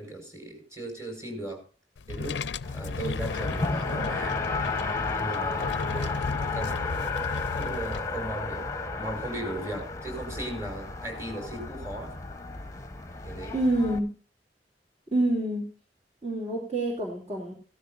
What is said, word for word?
kiểu gì chưa chưa xin được đến lúc uh, tôi ra trường không mong để mong không đi đổi việc chứ không xin là i tê là xin cũng khó thế đấy. Ừ. Ừ. Ừ, ok cũng cũng